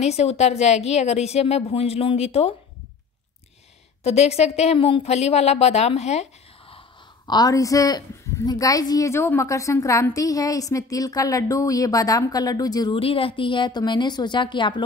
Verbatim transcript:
पानी से उतर जाएगी अगर इसे मैं भूंज लूँगी तो। तो देख सकते हैं मूंगफली वाला बादाम है। और इसे गाइज ये जो मकर संक्रांति है इसमें तिल का लड्डू, ये बादाम का लड्डू ज़रूरी रहती है, तो मैंने सोचा कि आप लोग